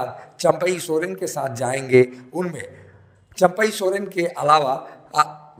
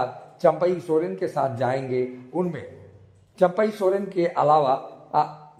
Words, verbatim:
चंपई सोरेन के साथ जाएंगे। उनमें चंपई सोरेन के अलावा